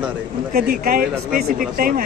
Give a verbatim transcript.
कधी काय specific time